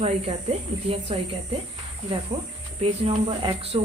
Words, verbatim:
ছয়িকাতে ইতিহাস ছয়িকাতে দেখো পেজ নম্বর একশো